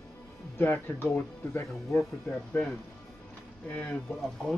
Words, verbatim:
that could go with, that could work with that bend. And what I've gone